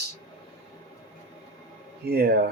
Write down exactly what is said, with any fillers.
Yeah.